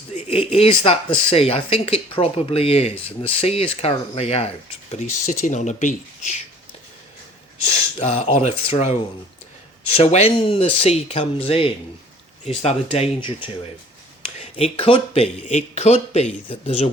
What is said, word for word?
is that the sea? I think it probably is, and the sea is currently out, but he's sitting on a beach, uh, on a throne. So when the sea comes in, is that a danger to him? It could be. It could be that there's a